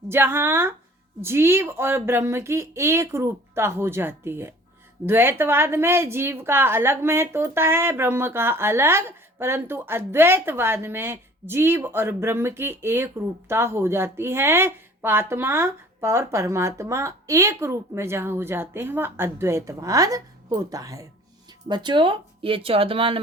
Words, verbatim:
जहां जीव और ब्रह्म की एक रूपता हो जाती है। द्वैतवाद में जीव का अलग महत्व होता है, ब्रह्म का अलग, परंतु अद्वैतवाद में जीव और ब्रह्म की एक रूपता हो जाती है। पात्मा और परमात्मा एक रूप में जहाँ हो जाते हैं वह अद्वैतवाद होता है। बच्चों, ये चौदहवां